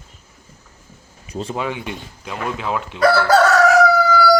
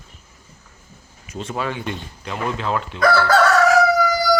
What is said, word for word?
चोच बघा की त्याची, त्यामुळे भ्या वाटते.